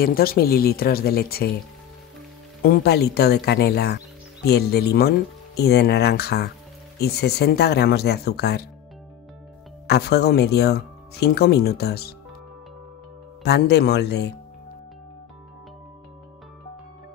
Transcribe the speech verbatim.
doscientos mililitros de leche, un palito de canela, piel de limón y de naranja y sesenta gramos de azúcar. A fuego medio, cinco minutos. Pan de molde.